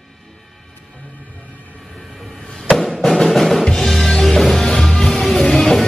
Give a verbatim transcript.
(no speech)